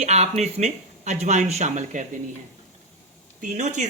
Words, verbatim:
आपने इसमें अजवाइन शामिल कर देनी है। तीनों चीजें